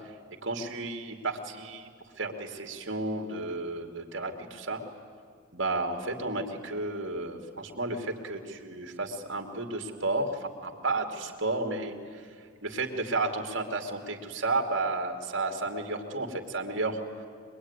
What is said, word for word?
Et quand je suis parti pour faire des sessions de, de thérapie, tout ça, bah, en fait, on m'a dit que euh, franchement, le fait que tu fasses un peu de sport, enfin, pas du sport, mais le fait de faire attention à ta santé, tout ça, bah, ça, ça améliore tout, en fait. Ça améliore